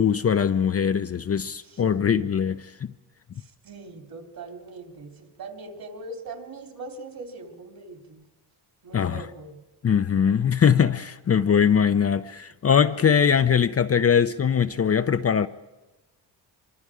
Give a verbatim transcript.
uso a las mujeres, eso es horrible. Sí, totalmente. Sí, también tengo esa misma sensación como tú. Muy Ah, loco. ujú. Me puedo imaginar. Ok, Angélica, te agradezco mucho. Voy a preparar